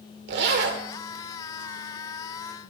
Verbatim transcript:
(no speech)